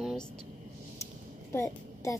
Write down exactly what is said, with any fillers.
but that's